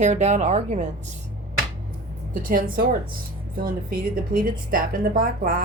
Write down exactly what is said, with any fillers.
Tear down arguments. The Ten Swords. Feeling defeated, depleted, stabbed in the back, lie.